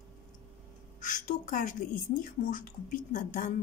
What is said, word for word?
Что каждый из них может купить на данный